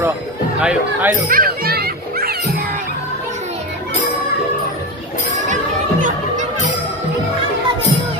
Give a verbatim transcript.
Bro, tayo, tayo.